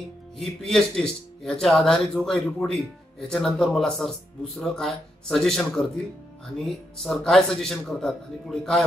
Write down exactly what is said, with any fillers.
ही pH test याच्या आधारे जो काही रिपोर्ट येईल याच्यानंतर मला सर दुसरं काय सजेशन करतील आणि सर काय सजेशन करतात आणि पुढे काय